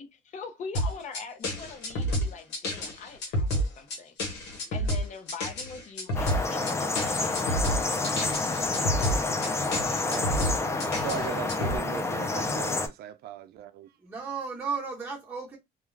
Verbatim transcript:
We all want our ass, we want to leave and be like, damn, I accomplished something. And then they're vibing with you. I apologize. No, no, no, that's okay.